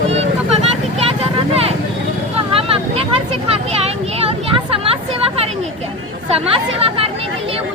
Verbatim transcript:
तो पगार की क्या जरूरत है? तो हम अपने घर से खा के आएंगे और यहाँ समाज सेवा करेंगे क्या? समाज सेवा करने के लिए